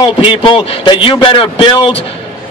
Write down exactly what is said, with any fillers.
people that you better build